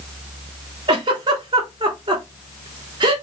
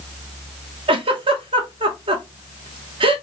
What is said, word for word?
(no speech)